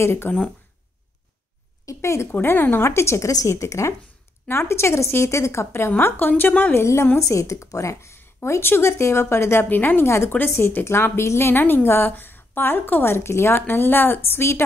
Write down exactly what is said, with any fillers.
இருக்கணும். இப்போ இது கூட நான் நாட்டு சக்கரை சேர்த்துக்கிறேன். நாட்டு சக்கரை சேர்த்ததுக்கப்புறமா கொஞ்சமாக வெல்லமும் சேர்த்துக்க போகிறேன். ஒயிட் சுகர் தேவைப்படுது அப்படின்னா நீங்கள் அது கூட சேர்த்துக்கலாம். அப்படி இல்லைன்னா நீங்கள் பால்கோவா இருக்கு இல்லையா, நல்லா ஸ்வீட்டாக